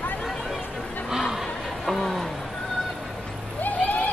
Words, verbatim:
Oh.